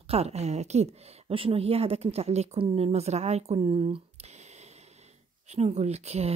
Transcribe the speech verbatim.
بقر آه اكيد. شنو هي هذاك نتاع اللي يكون المزرعه يكون شنو نقول لك